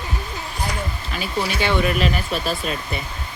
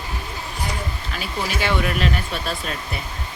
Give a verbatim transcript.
आणि कोणी काय ओरडलं नाही, स्वतःच रडते.